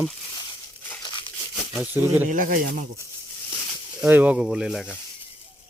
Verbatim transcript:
শুরু করে এলাকায় আমাকে এই ওগো বলে এলাকা